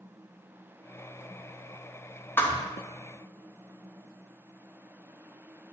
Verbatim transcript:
(no speech)